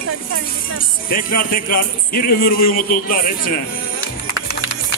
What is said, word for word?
Tekrar tekrar bir ömür boyu mutluluklar hepsine.